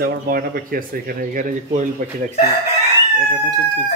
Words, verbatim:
আমার ময়না পাখি আছে এখানে এখানে যে কোয়েল পাখি রাখছি এটা নতুন